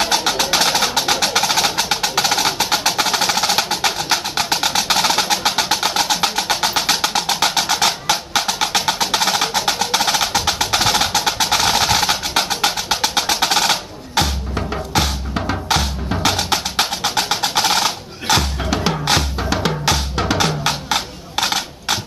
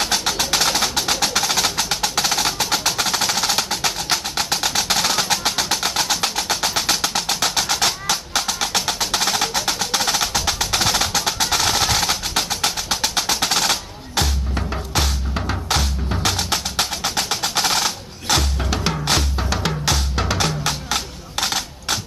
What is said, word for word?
(no speech)